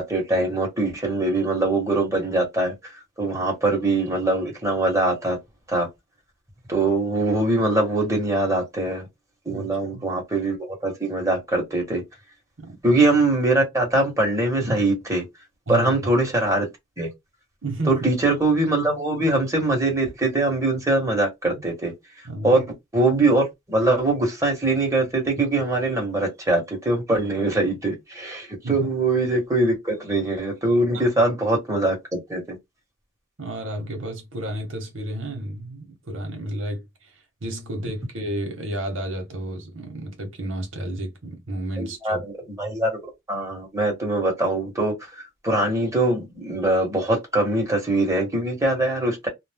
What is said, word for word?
के टाइम और ट्यूशन में भी मतलब वो ग्रुप बन जाता है, तो वहां पर भी मतलब इतना मजा आता था। तो वो भी मतलब वो दिन याद आते हैं कि मतलब वहां पे भी बहुत हंसी मजाक करते थे, क्योंकि हम मेरा क्या था, हम पढ़ने में सही थे पर हम हाँ थोड़े शरारती थे। तो टीचर को भी मतलब वो भी हमसे मजे लेते थे, हम भी उनसे मजाक करते थे। और वो भी और मतलब वो गुस्सा इसलिए नहीं करते थे क्योंकि हमारे नंबर अच्छे आते थे, हम पढ़ने में सही थे। तो वो भी कोई दिक्कत नहीं है, तो उनके साथ बहुत मजाक करते थे। और आपके पास पुरानी तस्वीरें हैं, पुराने में लाइक जिसको देख के याद आ जाता हो, मतलब कि नॉस्टैल्जिक मोमेंट्स यार जो। भाई यार, हाँ मैं तुम्हें बताऊं तो पुरानी तो ब- बहुत कम ही तस्वीर है, क्योंकि क्या था यार उस